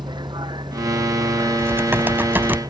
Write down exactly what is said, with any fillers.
(no speech)